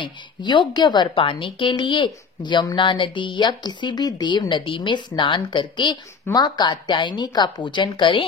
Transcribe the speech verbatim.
योग्य वर पाने के लिए यमुना नदी या किसी भी देव नदी में स्नान करके माँ कात्यायनी का पूजन करें